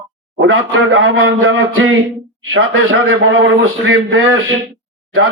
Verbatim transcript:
উদাত্ত আহ্বান জানাচ্ছি। সাথে সাথে বড় বড় মুসলিম দেশ